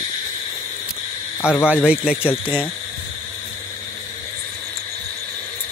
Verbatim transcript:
अरबाज भाई के लेके चलते हैं।